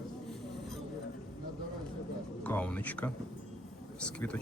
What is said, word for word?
Кауничка з квіточками.